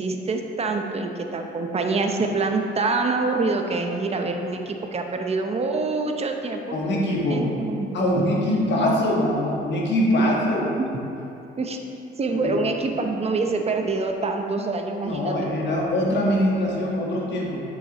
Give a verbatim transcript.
insistes tanto en que te acompañe a ese plan tan aburrido que es ir a ver un equipo que ha perdido mucho tiempo. A un equipo, a un equipazo, un equipazo. Si fuera un equipazo no hubiese perdido tantos años, imagínate. No, era otra administración, otro tiempo.